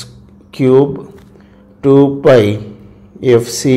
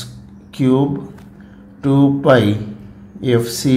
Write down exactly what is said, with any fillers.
cube two pi F C